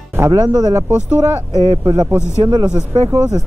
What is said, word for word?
Hablando de la postura, eh, pues la posición de los espejos